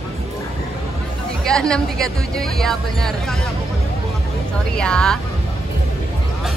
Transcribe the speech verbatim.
tiga enam tiga tujuh, iya bener. Sorry ya.